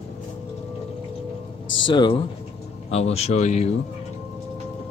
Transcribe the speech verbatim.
So I will show you